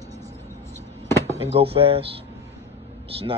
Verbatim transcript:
and go fast, it's not.